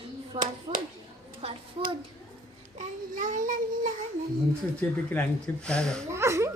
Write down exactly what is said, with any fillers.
For food. For food. La la la la la. Once you keep it, I'm keep